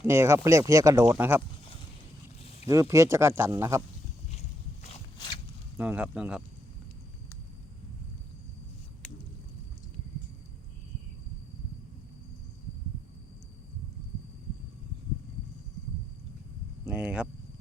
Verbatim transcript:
นี่ครับเขาเรียกเพี้ยกระโดดนะครับหรือเพี้ยจักรจั่นนะครับนั่นครับนั่นครับนี่ครับ